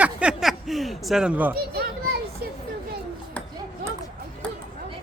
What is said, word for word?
seven, два.